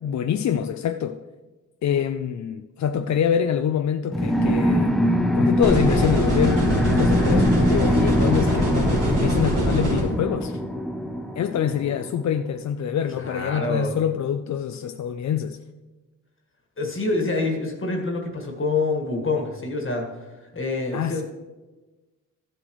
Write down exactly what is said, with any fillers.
Buenísimos, exacto. Em, o sea, tocaría ver en algún momento que, que porque todo es inversión del gobierno, empiecen a ponerle videojuegos. Eso también sería súper interesante de ver, ¿no? Para ya no tener Claro. solo productos estadounidenses. Sí, o sea, es por ejemplo lo que pasó con Wukong, ¿sí? O sea, eh, Ah, sí,